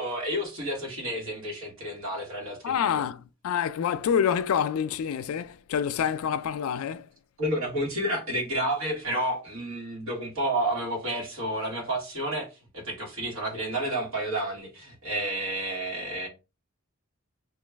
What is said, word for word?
Oh, e io ho studiato cinese invece in triennale, tra le altre lingue. Ah, ah, ecco, ma tu lo ricordi in cinese? Cioè lo sai ancora parlare? Allora, considera ed è grave, però mh, dopo un po' avevo perso la mia passione eh, perché ho finito la triennale da un paio d'anni. Eh,